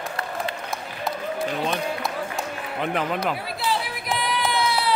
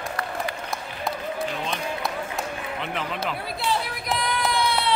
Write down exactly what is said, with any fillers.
One down, one down. Here we go.